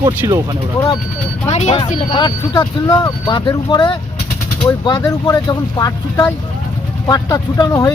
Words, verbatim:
করছিল ওখানে ওরা ওরা বাড়ি আসছিল পাট ছুটাচ্ছিল বাঁধের উপরে ওই বাঁধের উপরে যখন পাট ছুটাই পাটটা ছুটানো হয়ে